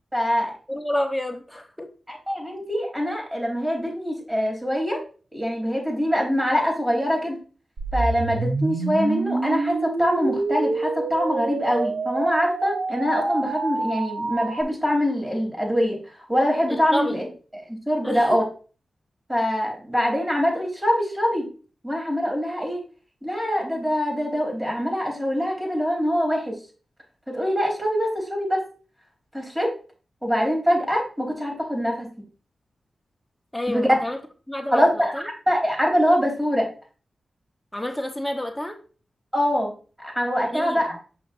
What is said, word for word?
ف يا نهار ابيض. يا بنتي انا لما هي ادتني آه، شويه، يعني هي بتديني بقى بمعلقه صغيره كده، فلما ادتني شويه منه انا حاسه بطعم مختلف، حاسه بطعم غريب قوي. فماما عارفه ان انا اصلا بخاف من- يعني ما بحبش طعم ال- الادويه، ولا بحب طعم اشربي. ال- الشرب ده. اه. فبعدين عماله تقولي اشربي اشربي، وانا عماله اقول لها ايه، لا ده ده ده ده, ده عماله اشاور لها كده اللي هو ان هو وحش. فتقولي لا اشربي بس اشربي بس. فشربت، وبعدين فجاه ما كنتش عارفه اخد نفسي. ايوه، انت بجد. عملت غسيل معده خلاص بقى، وقتها؟ عارفه عارفه اللي هو بصوره. عملت غسيل معده وقتها؟ اه. عن وقتها بقى. ايه؟